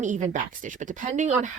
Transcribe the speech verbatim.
even backstitch, but depending on